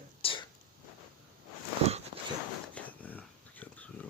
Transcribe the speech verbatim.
Look at that, look at that.